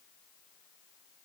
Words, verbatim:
(no speech)